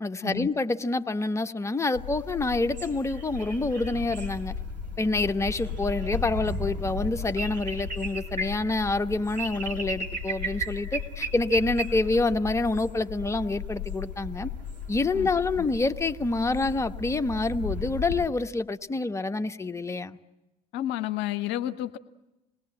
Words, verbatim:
உனக்கு ம். சரின்னு பட்டுச்சுன்னா பண்ணுன்னு தான் சொன்னாங்க. அது போக நான் எடுத்த முடிவுக்கு அவங்க ரொம்ப உறுதுணையா இருந்தாங்க. இப்ப என்ன இரு நைட் ஷிஃப்ட் போறேன்றியா பரவால்ல போயிட்டு வா. வந்து சரியான முறையில தூங்கு. சரியான ஆரோக்கியமான உணவுகள் எடுத்துக்கோ அப்படின்னு சொல்லிட்டு, எனக்கு என்னென்ன தேவையோ அந்த மாதிரியான உணவு பழக்கங்கள்லாம் அவங்க ஏற்படுத்தி குடுத்தாங்க. ம். இருந்தாலும் நம்ம இயற்கைக்கு மாறாக அப்படியே மாறும்போது, உடல்ல ஒரு சில பிரச்சனைகள் வரதானே செய்யுது இல்லையா? ஆமா. நம்ம இரவு தூக்கம்